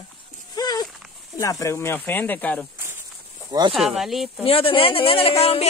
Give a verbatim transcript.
La me ofende, Caro. Cabalito. Ni no te ofende, nene, le quedaron bien.